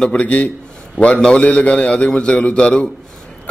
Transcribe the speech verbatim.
వాటిని అవలీలుగానే అధిగమించగలుగుతారు.